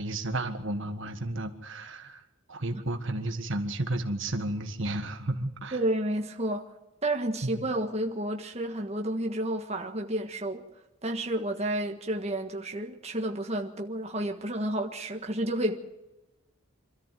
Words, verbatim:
美食大国嘛，哇，真的回国可能就是想去各种吃东西。对，没错。但是很奇怪，我回国吃很多东西之后反而会变瘦，但是我在这边就是吃的不算多，然后也不是很好吃，可是就会